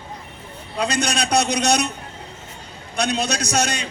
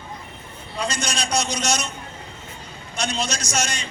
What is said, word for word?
రవీంద్రనాథ్ ఠాగూర్ గారు దాన్ని మొదటిసారి